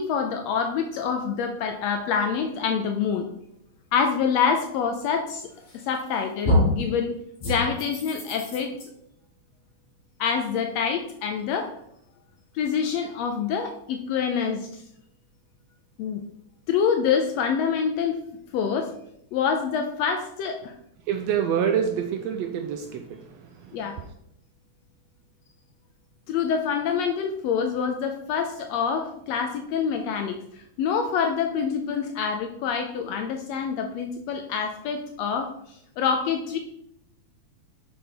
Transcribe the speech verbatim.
for the orbits of the pa- uh, planets and the moon, as well as for such subtitle given gravitational effects as the tides and the precision of the equinox. Through this fundamental force was the first. If the word is difficult, you can just skip it. Yeah, through the fundamental force was the first of classical mechanics. No further principles are required to understand the principal aspects of rocketry